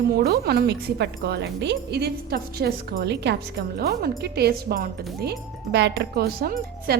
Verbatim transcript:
మూడు మనం మిక్సీ పట్టుకోవాలండి. ఇది స్టఫ్ చేసుకోవాలి క్యాప్సికంలో, మనకి టేస్ట్ బాగుంటుంది. బ్యాటర్ కోసం